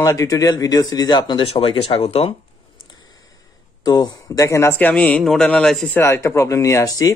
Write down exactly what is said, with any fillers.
Bangla tutorial video সিরিজে আপনাদের সবাইকে স্বাগতম। তো দেখেন আজকে আমি নোড অ্যানালাইসিসের আরেকটা প্রবলেম নিয়ে আসছি।